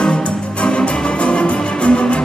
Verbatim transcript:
(no speech)